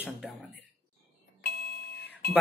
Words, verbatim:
আমাদের